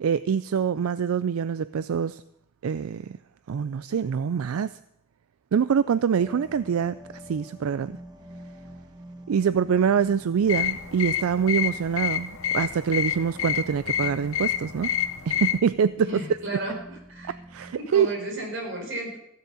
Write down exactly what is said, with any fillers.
eh, hizo más de dos millones de pesos, eh, o oh, no sé, no más. No me acuerdo cuánto me dijo, una cantidad así súper grande. Hizo por primera vez en su vida y estaba muy emocionado hasta que le dijimos cuánto tenía que pagar de impuestos, ¿no? Y entonces... Claro, como el sesenta por ciento.